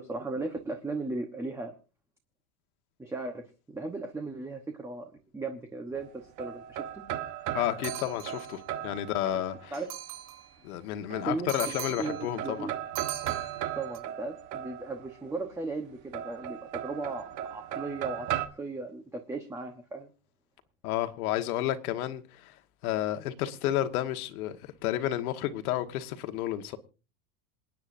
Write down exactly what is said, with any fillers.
بصراحة أنا ليا في الأفلام اللي بيبقى ليها، مش عارف، بحب الأفلام اللي ليها فكرة جامدة كده زي انترستيلر. أنت شفته؟ اه اكيد طبعا شفته، يعني ده أنت عارف ده من من في اكتر الافلام اللي في بحبهم طبعا. طبعا أنت عارف بيبقى مش مجرد خيال علمي كده، فاهم؟ بيبقى تجربة عقلية وعاطفية أنت بتعيش معاها، فاهم؟ اه وعايز اقول لك كمان، آه انترستيلر ده مش آه، تقريبا المخرج بتاعه كريستوفر نولان، صح؟